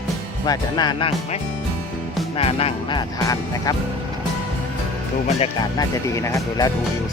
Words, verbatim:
ว่าจะน่านั่งไหมน่านั่งน่าทานนะครับดูบรรยากาศน่าจะดีนะครับดูแล้วดูวิว